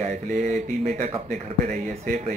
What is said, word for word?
इसलिए तीन मई तक अपने घर पे रहिए, सेफ रहिए।